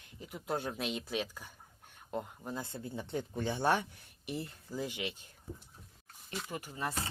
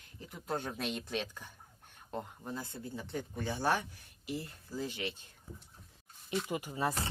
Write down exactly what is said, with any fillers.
І тут теж в неї плитка. О, вона собі на плитку лягла і лежить. І тут в нас